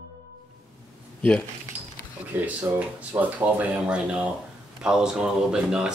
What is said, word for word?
Yeah. Okay, so it's about twelve A M right now. Apollo's going a little bit nuts.